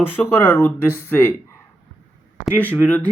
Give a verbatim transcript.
ধ্বংস করার উদ্দেশ্যে ব্রিটিশ বিরোধী